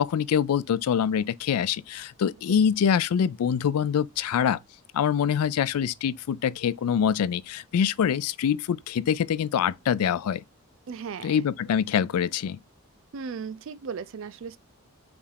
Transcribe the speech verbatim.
তখনই কেউ বলত, "চল আমরা এটা খেয়ে আসি।" তো এই যে আসলে বন্ধু-বান্ধব ছাড়া আমার মনে হয় যে আসলে স্ট্রিট ফুডটা খেয়ে কোনো মজা নেই। বিশেষ করে স্ট্রিট ফুড খেতে, খেতে কিন্তু আড্ডা দেওয়া হয়। তো হ্যাঁ। এই ব্যাপারটা আমি খেয়াল করেছি। হুম, ঠিক বলেছেন আসলে